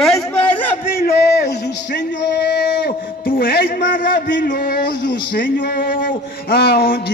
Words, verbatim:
Tu és maravilhoso, Senhor, Tu és maravilhoso, Senhor, aonde